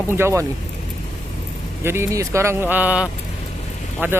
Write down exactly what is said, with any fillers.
Kampung Jawa ni. Jadi ini sekarang uh, ada